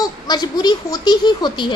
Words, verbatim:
तो मजबूरी होती ही होती है।